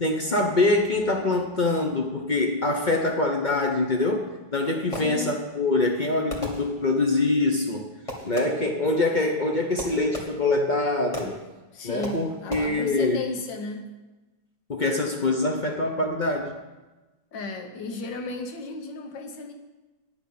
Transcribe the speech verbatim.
tem que saber quem está plantando, porque afeta a qualidade, entendeu? De onde é que vem essa folha, quem é o agricultor que produz isso, né? Quem, onde, é que, onde é que esse leite foi coletado. Sim, né? Porque, a procedência, né? Porque essas coisas afetam a qualidade. É, e geralmente a gente não pensa nisso.